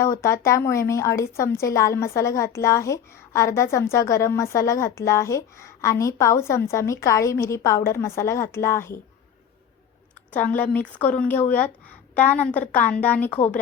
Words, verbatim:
होता, त्यामुळे मी अडीच चमचे लाल मसाला घातला आहे, अर्धा चमचा गरम मसाला घातला आहे आणि पाव चमचा मी काळी मिरी पावडर मसाला घातला आहे। चांगलं मिक्स करून घेऊयात। त्यानंतर कांदा आणि खोबऱ्या